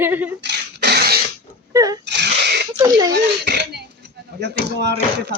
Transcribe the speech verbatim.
Saan na yun? Magdating ko nga rin sa